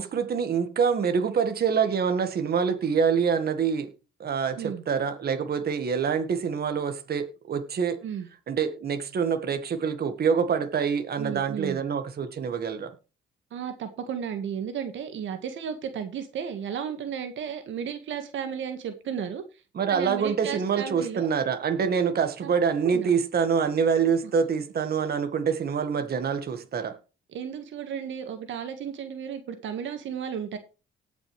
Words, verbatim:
సంస్కృతిని ఇంకా మెరుగుపరిచేలాగా ఏమన్నా సినిమాలు తీయాలి అన్నది ఆహ్, హ్మ్. చెప్తారా? లేకపోతే ఎలాంటి సినిమాలు వస్తే వచ్చే హ్మ్. అంటే నెక్స్ట్ ఉన్న ప్రేక్షకులకి ఉపయోగపడతాయి అన్న హ్మ్. దాంట్లో హ్మ్. ఏదన్నా ఒక సూచన ఇవ్వగలరా? ఆ! తప్పకుండా అండి. ఎందుకంటే ఈ అతిశయోక్తి తగ్గిస్తే ఎలా ఉంటున్నాయంటే మిడిల్ క్లాస్ ఫ్యామిలీ అని చెప్తున్నారు. మరి కానీ ఆ మిడిల్ అలాగుంటే క్లాస్ సినిమాలు ఫ్యామిలీలో చూస్తున్నారా? అంటే నేను కష్టపడి అన్నీ తప్పకుండా. తీస్తాను, అన్ని వాల్యూస్‌తో తీస్తాను అని అనుకుంటే సినిమాలు మరి జనాలు చూస్తారా? ఎందుకు చూడరండి? ఒకటి ఆలోచించండి మీరు. ఇప్పుడు తమిళం సినిమాలుంటాయి.